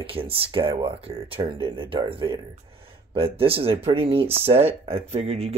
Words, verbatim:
Anakin Skywalker turned into Darth Vader. But this is a pretty neat set. I figured you guys